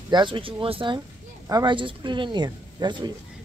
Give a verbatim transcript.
That's what you want, son? Yeah. All right, just put it in there. That's what. You,